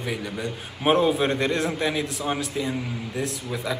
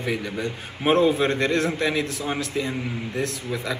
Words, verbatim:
available. Moreover, there isn't any dishonesty in this with